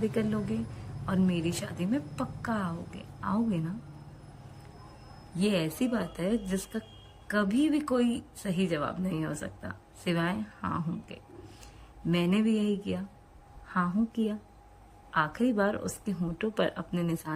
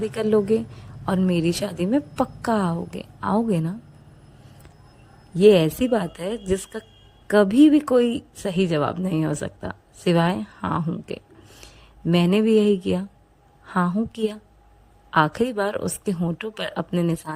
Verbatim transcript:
कर लोगे और मेरी शादी में पक्का आओगे आओगे ना। ये ऐसी बात है जिसका कभी भी कोई सही जवाब नहीं हो सकता सिवाय हाँ हूँ के। मैंने भी यही किया, हाँ हूँ किया। आखिरी बार उसके होंठों पर अपने निशान